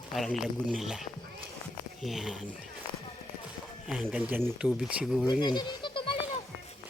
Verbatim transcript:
Parang lagoon nila. Yan. Hanggang dyan yung tubig siguro yan.